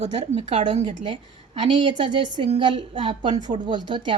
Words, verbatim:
अगोदर मी काढून घेतले आणि याचा जे सिंगल पण फूट बोलतो त्या